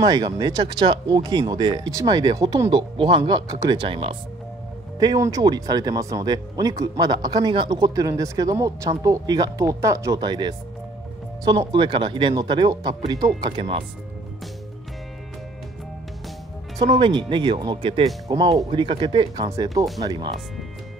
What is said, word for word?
いまいがめちゃくちゃ大きいのでいちまいでほとんどご飯が隠れちゃいます。低温調理されてますのでお肉まだ赤みが残ってるんですけどもちゃんと火が通った状態です。その上から秘伝のタレをたっぷりとかけます。その上にネギを乗っけてごまを振りかけて完成となります。